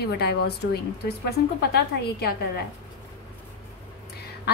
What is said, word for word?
what I was doing. तो इस person को पता था ये क्या कर रहा है.